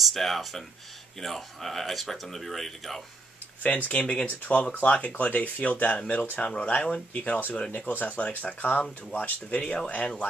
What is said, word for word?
staff, and you know, I, I expect them to be ready to go. Fans game begins at twelve o'clock at Gaudet Field down in Middletown, Rhode Island. You can also go to Nichols Athletics dot com to watch the video and live.